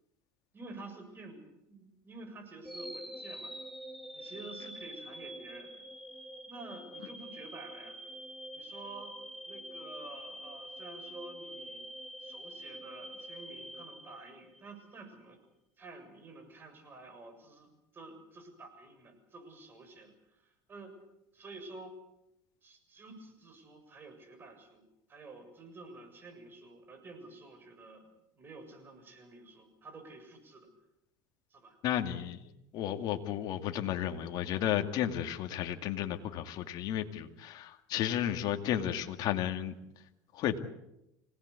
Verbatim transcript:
因为它是电，因为它其实是文件嘛，你其实是可以传给别人的，那你就不绝版了呀。你说那个呃，虽然说你手写的签名它能打印，但是再怎么看你也能看出来哦，这是这这是打印的，这不是手写的。呃，所以说只有纸质书才有绝版书，才有真正的签名书，而电子书我觉得没有真正的签名书，它都可以复制的，是吧？那你，我我不我不这么认为，我觉得电子书才是真正的不可复制，因为比如，其实你说电子书它能绘